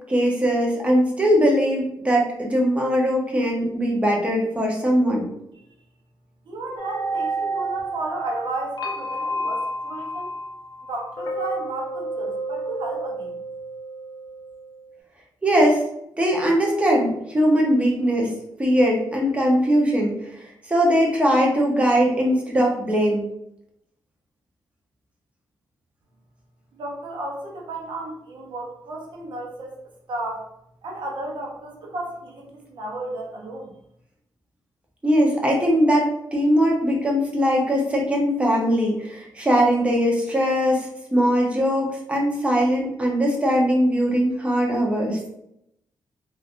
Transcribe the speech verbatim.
cases and still believe that tomorrow can be better for someone. Even when patients do not follow advice or within in worse situation, doctors try not to judge but to help again. Yes, they understand human weakness, fear, and confusion, so they try to guide instead of blame. Doctors also depend on teamwork, trusting nurses, staff, and other doctors because healing is never done alone. Yes, I think that teamwork becomes like a second family, sharing their stress, small jokes, and silent understanding during hard hours.